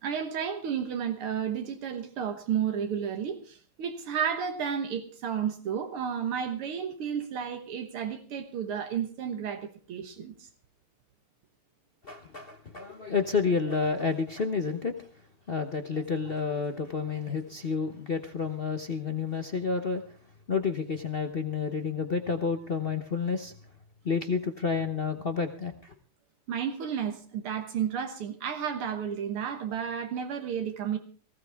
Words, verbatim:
I am trying to implement uh, digital talks more regularly. It's harder than it sounds though. Uh, my brain feels like it's addicted to the instant gratifications. It's a real uh, addiction, isn't it? Uh, that little uh, dopamine hits you get from uh, seeing a new message or uh, notification. I've been uh, reading a bit about uh, mindfulness lately to try and uh, combat that. Mindfulness, that's interesting. I have dabbled in that, but never really committed